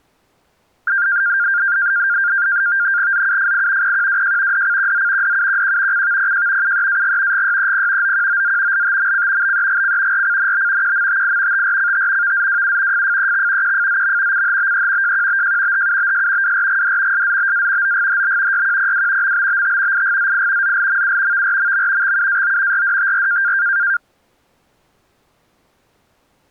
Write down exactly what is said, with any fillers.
(no speech)